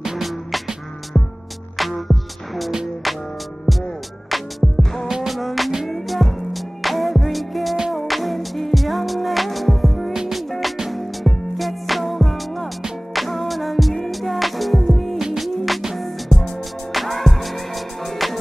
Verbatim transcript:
(no speech)